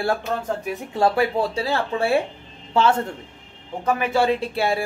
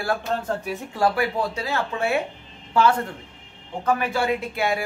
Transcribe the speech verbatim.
Electrons వచ్చేసి club అయిపోతేనే అప్పుడే pass అవుతుంది. ఒక మెజారిటీ క్యారియర్